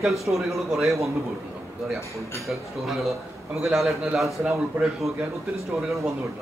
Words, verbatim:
Political സ്റ്റോറികൾ കുറേ വന്നു പോയിട്ടുണ്ട്. നമുക്കറിയാം പൊളിറ്റിക്കൽ സ്റ്റോറികൾ നമുക്ക് ലാലേട്ടന് ലാൽ സലാം ഉൾപ്പെടെ എടുത്തു നോക്കിയാൽ ഒത്തിരി സ്റ്റോറികൾ വന്നു പോയിട്ടുണ്ട്.